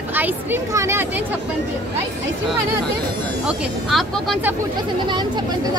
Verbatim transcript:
Ice cream खाने आते हैं छप्पन की, राइट? आइसक्रीम खाने आते हैं, ओके। आपको कौन सा फूड पसंद है मैम छप्पन की?